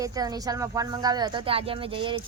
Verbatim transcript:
નિશાલમાં phone મંગાવ્યો હતો તે આજે અમે જઈએ